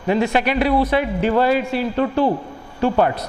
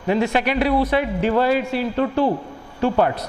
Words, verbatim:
Then the secondary oocyte divides into two, two parts.